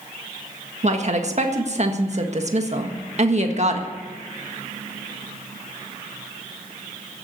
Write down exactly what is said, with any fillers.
Mike had expected sentence of dismissal, and he had got it.